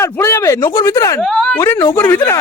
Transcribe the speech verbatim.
পড়ে যাবে নৌকোর ভিতরে। ওরে নৌকোর ভিতরে